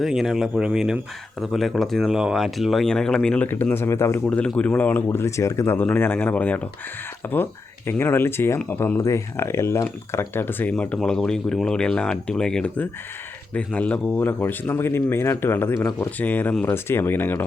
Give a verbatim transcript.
ഇങ്ങനെയുള്ള പുഴമീനും അതുപോലെ കുളത്തിൽ നിന്നുള്ള ആറ്റിലുള്ള ഇങ്ങനെയൊക്കെയുള്ള മീനുകൾ കിട്ടുന്ന സമയത്ത് അവർ കൂടുതലും കുരുമുളകാണ് കൂടുതൽ ചേർക്കുന്നത്. അതുകൊണ്ടാണ് ഞാൻ അങ്ങനെ പറഞ്ഞത് കേട്ടോ. അപ്പോൾ എങ്ങനെ വേണമെങ്കിലും ചെയ്യാം. അപ്പോൾ നമ്മളിത് എല്ലാം കറക്റ്റായിട്ട് സെയിമായിട്ട് മുളക് പൊടിയും കുരുമുളക് പൊടിയും എല്ലാം അടിപൊളിയാക്കി എടുത്ത് ഇത് നല്ലപോലെ കുഴച്ച് നമുക്കിനി മെയിനായിട്ട് വേണ്ടത് ഇവനെ കുറച്ച് നേരം റെസ്റ്റ് ചെയ്യാൻ വയ്ക്കണം കേട്ടോ.